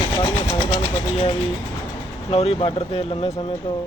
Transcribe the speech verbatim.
ਸਾਰੀਆਂ ਸੰਗਤਾਂ ਨੂੰ ਪਤਾ ਹੀ ਹੈ ਵੀ ਖਨੌਰੀ ਬਾਰਡਰ 'ਤੇ ਲੰਮੇ ਸਮੇਂ ਤੋਂ